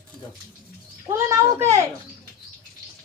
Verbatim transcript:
কোলে নাও ওকে।